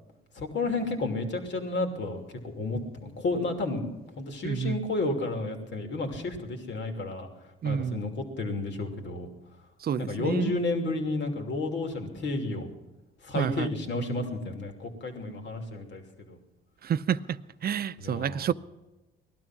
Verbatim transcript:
そこら辺結構めちゃくちゃだなとは結構思って、こうまあ多分本当終身雇用からのやつにうまくシフトできてないから、うん、なんかそれ残ってるんでしょうけど、そうですね、なんかよんじゅうねんぶりになんか労働者の定義を再定義し直しますみたいな、はいはい、国会でも今話してるみたいですけどそうなんか職